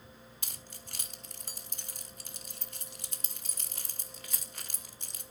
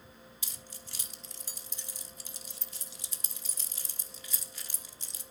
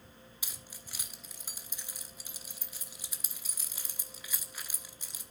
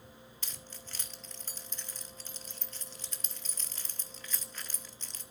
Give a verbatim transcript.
(no speech)